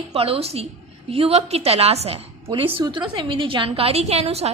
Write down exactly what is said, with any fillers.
एक पड़ोसी युवक की तलाश है। पुलिस सूत्रों से मिली जानकारी के अनुसार